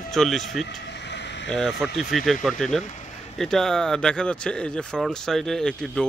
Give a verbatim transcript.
চল্লিশ fit forty ফিটের container. এটা দেখা যাচ্ছে এই যে ফ্রন্ট সাইডে একটি ডোর